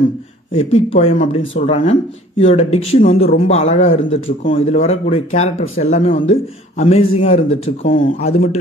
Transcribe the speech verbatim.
Epic poem அப்படின்னு சொல்றாங்க. இதோட டிக்ஷன் வந்து ரொம்ப அழகா இருந்துட்டு இருக்கும். இதுல வரக்கூடிய கேரக்டர்ஸ் எல்லாமே வந்து அமேசிங்கா இருந்துட்டு இருக்கும். அது மட்டும்